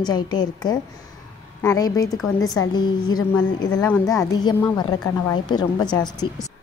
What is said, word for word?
ஆயிட்டே இருக்குது. நிறைய பேத்துக்கு வந்து சளி, இருமல் இதெல்லாம் வந்து அதிகமாக வர்றதுக்கான வாய்ப்பு ரொம்ப ஜாஸ்தி.